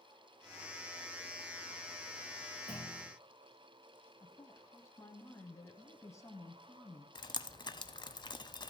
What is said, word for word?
I thought it crossed my mind that it might be someone farming.